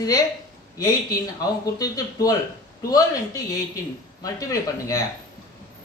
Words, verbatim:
இது எயிட்டீன், அவங்க கொடுத்தது twelve. Twelve into eighteen multiply பண்ணுங்க.